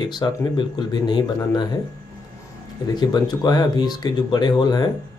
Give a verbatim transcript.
एक साथ में बिल्कुल भी नहीं बनाना है। ये देखिए बन चुका है। अभी इसके जो बड़े होल हैं